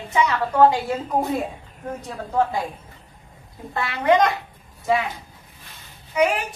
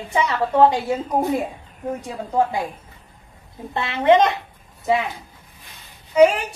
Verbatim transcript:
cha và to đầy dương cu nè cứ chưa bằng to đầy tàng lên đây cha ấy